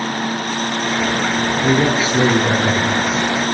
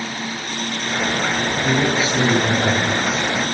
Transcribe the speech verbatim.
Ragazzi, aiuto!